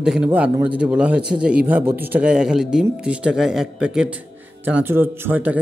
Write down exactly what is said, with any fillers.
দেখে নেব আট নম্বরে যেটি বলা হয়েছে যে ইভা বত্রিশ টাকায় এক হালি ডিম, ত্রিশ টাকায় এক প্যাকেট চানাচুর ও ছয় টাকায়